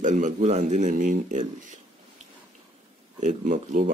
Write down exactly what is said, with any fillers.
المجهول عندنا مين؟ ال المطلوب